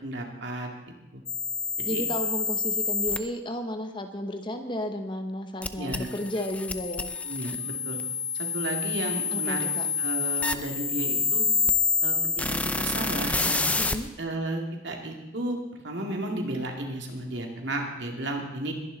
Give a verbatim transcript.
pendapat gitu. Jadi Jadi tahu memposisikan diri, oh mana saatnya bercanda dan mana saatnya iya, bekerja juga ya? iya betul. Satu lagi yang Apa tuh, menarik, Kak? eee, dari dia itu, eee, ketika kita salah, Mhm. eee, kita itu pertama memang dibelain ya sama dia karena dia bilang ini